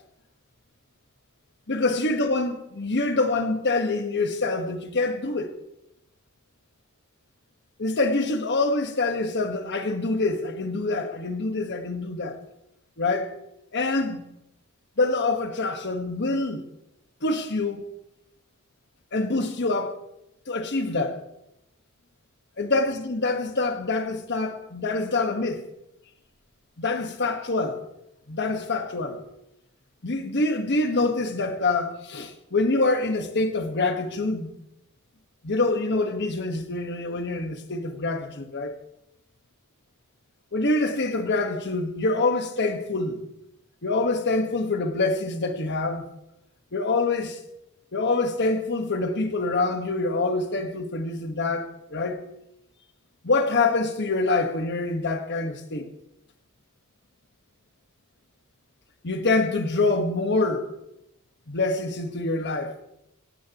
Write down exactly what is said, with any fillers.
Because you're the one you're the one telling yourself that you can't do it. Instead, you should always tell yourself that I can do this, I can do that, I can do this, I can do that. Right? And the law of attraction will push you and boost you up to achieve that. And that is that is not that is not that is not a myth. That is factual. That is factual. Do, do, you, do you notice that uh, when you are in a state of gratitude, you know you know what it means when, it's- when you're in a state of gratitude, right? When you're in a state of gratitude, you're always thankful. You're always thankful for the blessings that you have. You're always you're always thankful for the people around you. You're always thankful for this and that, right? What happens to your life when you're in that kind of state? You tend to draw more blessings into your life.